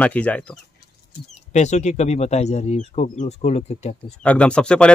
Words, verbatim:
की जाए तो पैसों की कमी बताई जा रही है, उसको उसको लोग क्या कहते हैं? एकदम सबसे पहले